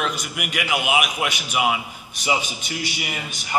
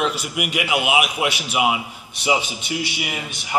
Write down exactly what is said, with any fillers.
Because we've been getting a lot of questions on substitutions, how